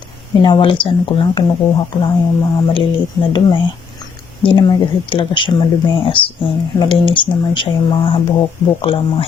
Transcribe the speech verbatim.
Winawalisan ko lang, kinukuha ko lang yung mga maliliit na dumi. Hindi naman kasi talaga siya madumi, as in malinis naman siya, yung mga buhok-buhok lang, mga